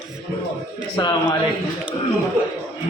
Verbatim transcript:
আসসালামু আলাইকুম।